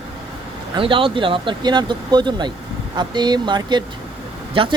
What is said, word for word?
আমি দাওয়াত দিলাম, আপনার কেনার তো প্রয়োজন নাই, আপনি মার্কেট যাচাই